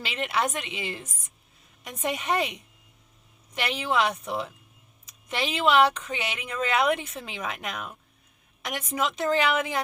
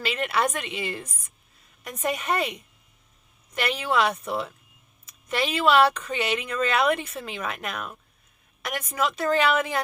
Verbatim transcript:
meet it as it is and say, hey, there you are, thought. There you are creating a reality for me right now. And it's not the reality I'm